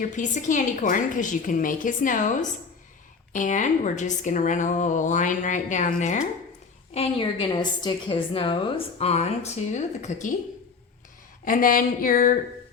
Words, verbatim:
your piece of candy corn because you can make his nose. And we're just gonna run a little line right down there. And you're gonna stick his nose onto the cookie. And then you're